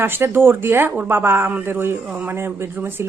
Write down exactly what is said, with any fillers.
আসলে দৌড় দিয়ে ওর বাবা আমাদের ওই মানে বেডরুমে ছিল,